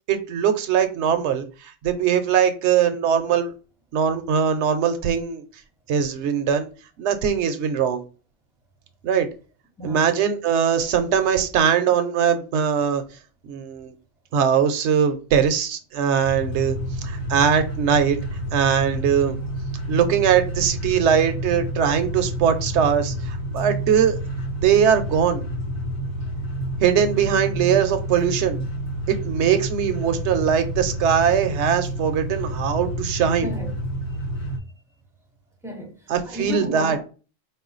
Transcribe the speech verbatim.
it looks like normal, they behave like uh, normal norm, uh, normal thing has been done, nothing has been wrong, right? Yeah. Imagine uh, sometime I stand on my uh, mm, house uh, terrace and uh, at night and uh, looking at the city light, uh, trying to spot stars, but uh, they are gone, hidden behind layers of pollution. It makes me emotional, like the sky has forgotten how to shine. Correct. Correct. I And you know feel what? that.